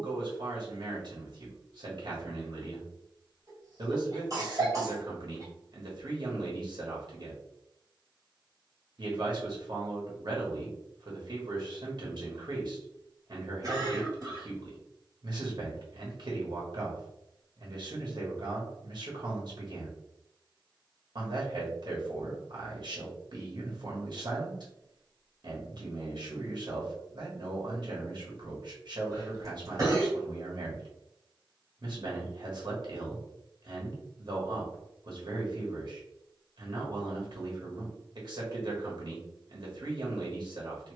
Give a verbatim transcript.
go as far as Meryton with you," said Catherine and Lydia. Elizabeth accepted their company, and the three young ladies set off together. The advice was followed readily, for the feverish symptoms increased, and her head ached acutely. Missus Bennet and Kitty walked off, and as soon as they were gone, Mr. Collins began. "On that head, therefore, I shall be uniformly silent, and you may assure yourself that no ungenerous reproach shall ever pass my lips when we are married." Miss Bennet had slept ill, and, though up, was very feverish, and not well enough to leave her room, accepted their company, and the three young ladies set off together.